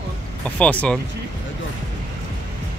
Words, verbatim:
A faszon.